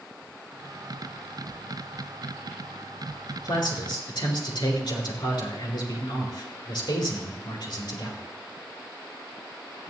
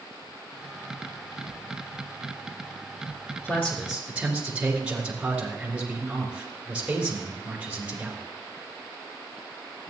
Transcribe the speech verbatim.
Placidus attempts to take Jotapata and is beaten off. Vespasian marches into Gaul.